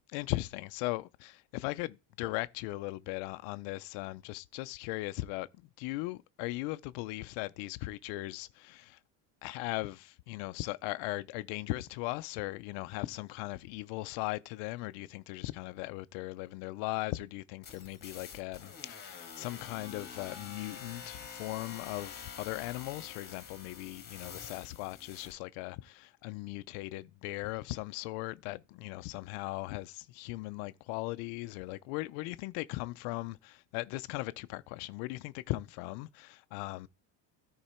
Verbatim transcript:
Interesting. So, if I could direct you a little bit on, on this, um, just just curious about, do you are you of the belief that these creatures have, you know, so are, are are dangerous to us, or you know, have some kind of evil side to them, or do you think they're just kind of out there living their lives, or do you think they're maybe like um, some kind of uh, mutant form of other animals? For example, maybe, you know, the Sasquatch is just like a a mutated bear of some sort that, you know, somehow has human-like qualities, or like where where do you think they come from? That this is kind of a two-part question. Where do you think they come from? Um,